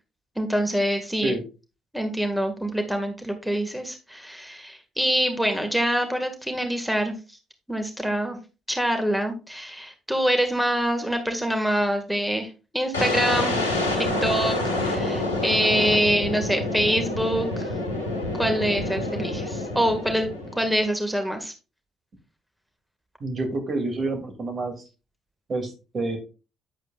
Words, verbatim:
Entonces, sí, Sí, entiendo completamente lo que dices. Y bueno, ya para finalizar nuestra charla, ¿tú eres más una persona más de Instagram, TikTok, eh, no sé, Facebook? ¿Cuál de esas eliges? ¿O cuál, es- cuál de esas usas más? yo creo que yo soy una persona más, este,